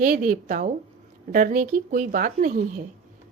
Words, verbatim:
हे देवताओं, डरने की कोई बात नहीं है।